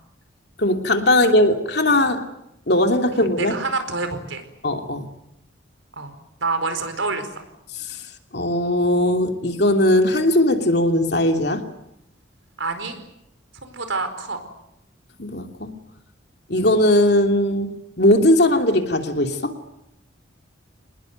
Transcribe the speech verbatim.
그럼 간단하게 하나 너가 생각해 내가 볼래? 하나 더 해볼게. 어, 어. 어, 나 머릿속에 떠올렸어. 어, 이거는 한 손에 들어오는 사이즈야? 아니, 손보다 커. 손보다 커? 이거는 모든 사람들이 가지고 있어?